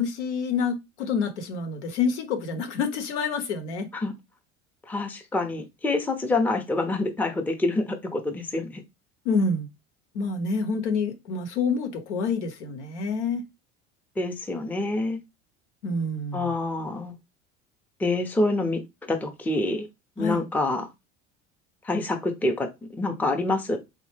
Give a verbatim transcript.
しなことになってしまうので、先進国じゃなくなってしまいますよね。確かに。警察じゃない人がなんで逮捕できるんだってことですよね。うん。まあね、ほんとに、ま、そう思うと怖いですよね。ですよね。うーん。ああ。で、そういうの見た時、なはい。んか対策っていうか、なんかあります？